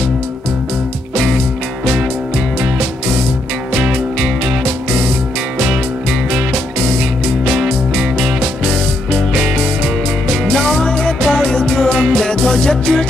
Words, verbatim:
Thôi chất chứa